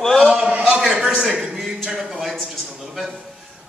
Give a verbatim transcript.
Um, okay, first thing, can we turn up the lights just a little bit?